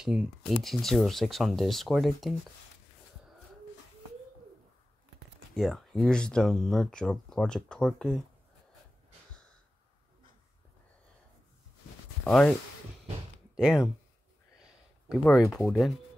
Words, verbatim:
eighteen oh six on Discord, I think. Yeah, here's the merch of Project Torque. Alright. Damn. People already pulled in.